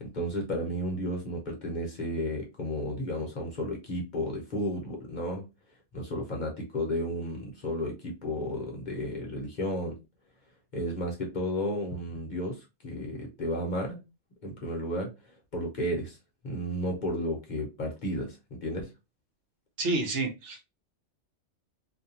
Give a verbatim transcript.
Entonces, para mí un Dios no pertenece como, digamos, a un solo equipo de fútbol, ¿no? No solo fanático de un solo equipo de religión. Es más que todo un Dios que te va a amar, en primer lugar, por lo que eres, no por lo que partidas, ¿entiendes? Sí, sí.